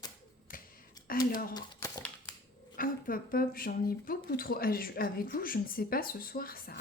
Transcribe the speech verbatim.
Alors, hop, hop, hop, j'en ai beaucoup trop. Avec vous, je ne sais pas ce soir, ça